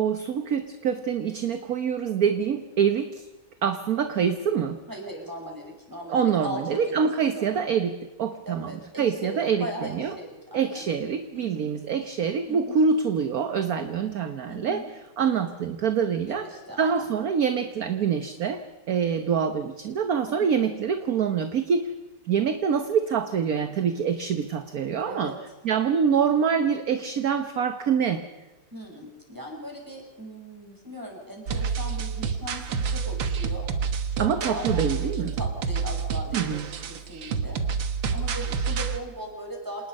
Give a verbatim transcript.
O sulu köftenin içine koyuyoruz dediğin erik aslında kayısı mı? Hayır hayır normal erik. Normal O normal erik ama kayısı ya da erik. O tamam. Evet, Kayısı ya da erik bayağı deniyor. ekşi erik. Ekşi erik, bildiğimiz ekşi erik. Bu kurutuluyor özel yöntemlerle. Anlattığın kadarıyla İşte daha aynen. sonra yemekler güneşte e, doğal bir biçimde daha sonra yemeklere kullanılıyor. Peki yemekte nasıl bir tat veriyor? Yani tabii ki ekşi bir tat veriyor ama Evet. yani bunun normal bir ekşiden farkı ne? Hmm. Yani böyle bir hmm, bilmiyorum enteresan bir hikâye oluşuyor. Ama tatlı değil değil mi? Tatlı değil asla Hı değil hı. kesinlikle. Ama böyle içinde bol bol böyle dağ